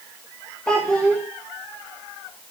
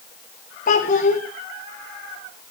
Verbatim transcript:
Daddy.